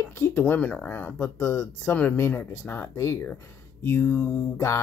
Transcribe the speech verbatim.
keep the women around, but the some of the men are just not there. You got